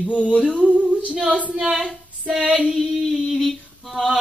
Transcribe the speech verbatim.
Будуть носне селіві.